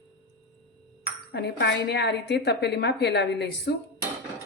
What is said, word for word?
અને પાણીને આ રીતે તપેલીમાં ફેલાવી લઈશું।